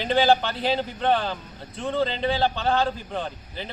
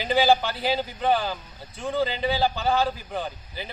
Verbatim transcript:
రెండు వేల పదిహేను ఫిబ్రవరి జూను రెండు వేల పదహారు ఫిబ్రవరి రెండు